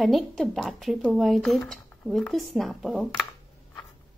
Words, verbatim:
Connect the battery provided with the snapper